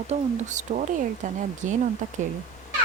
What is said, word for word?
ಯಾವುದೋ ಒಂದು ಸ್ಟೋರಿ ಹೇಳ್ತಾನೆ, ಅದೇನು ಅಂತ ಕೇಳಿ.